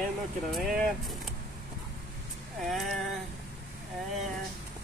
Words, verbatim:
No quiero ver. Eh, eh.